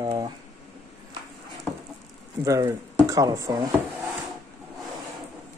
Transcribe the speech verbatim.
Uh, very colorful.